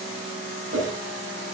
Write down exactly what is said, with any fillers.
(no speech)